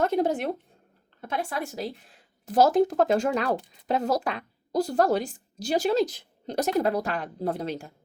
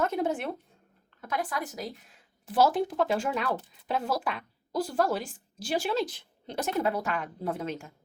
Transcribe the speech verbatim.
Aqui no Brasil, uma palhaçada isso daí. Voltem pro papel jornal pra voltar os valores de antigamente. Eu sei que não vai voltar nove reais e noventa centavos.